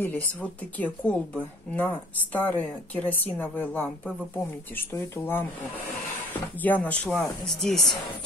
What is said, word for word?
Есть вот такие колбы на старые керосиновые лампы. Вы помните, что эту лампу я нашла здесь